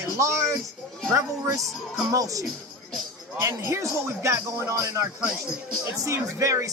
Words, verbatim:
a large, revelrous commotion. And here's what we've got going on in our country. It seems very